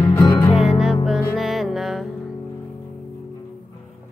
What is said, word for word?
Banana, banana.